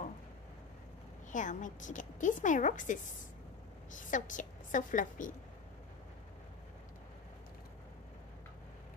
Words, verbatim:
Yeah, my kitty. This is my Roxas. He's so cute, so fluffy.